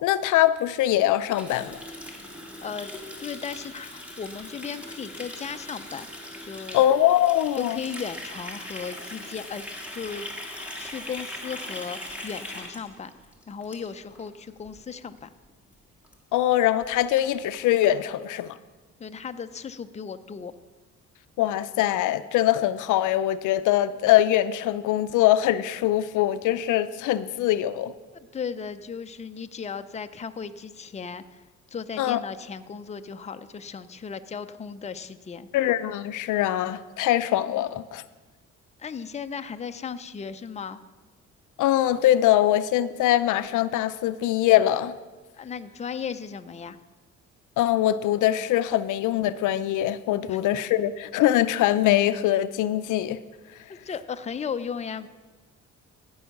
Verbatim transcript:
那他不是也要上班吗？呃，对，但是我们这边可以在家上班，就就可哦，以远程和居家，呃，就去公司和远程上班。然后我有时候去公司上班，哦，然后他就一直是远程是吗？因为他的次数比我多。哇塞，真的很好哎，我觉得呃远程工作很舒服，就是很自由。对的，就是你只要在开会之前坐在电脑嗯，前工作就好了，就省去了交通的时间。是啊，是啊，太爽了。那你现在还在上学是吗？嗯，对的，我现在马上大四毕业了。啊那你专业是什么呀？嗯，我读的是很没用的专业，我读的是传媒和经济。这呃很有用呀。